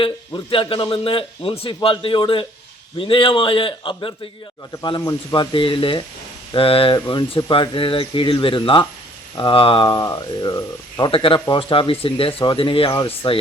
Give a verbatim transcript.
വൃത്തിയാക്കണമെന്ന് മുനിസിപ്പാലിറ്റിയോട് വിനയമായി അഭ്യർത്ഥിക്കുക. ഒറ്റപ്പാലം മുനിസിപ്പാലിറ്റിയിലെ മുനിസിപ്പാലിറ്റിയുടെ കീഴിൽ വരുന്ന തോട്ടക്കര പോസ്റ്റ് ഓഫീസിൻ്റെ ശോചനീയാവസ്ഥയിൽ